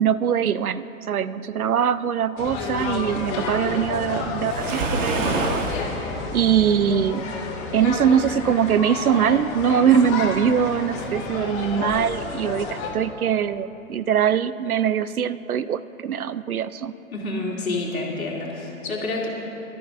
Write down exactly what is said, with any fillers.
no pude ir. Bueno, sabéis, mucho trabajo, la cosa, y mi papá había venido de, de vacaciones y en eso no sé si como que me hizo mal no haberme movido, no sé si dormí mal, y ahorita estoy que literal me medio siento y uy, que me da un puyazo. Ujú, sí, te entiendo. Yo creo que